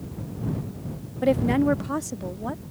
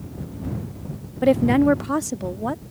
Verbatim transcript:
But if none were possible, what